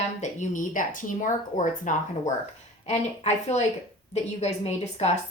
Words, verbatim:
that you need that teamwork or it's not going to work. And I feel like that you guys may discuss